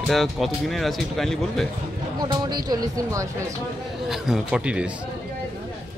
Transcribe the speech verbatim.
এটা কত দিনের আছে একটু কাইন্ডলি বলবে? মোটামুটি চল্লিশ দিন বয়স হয়েছে। Forty days.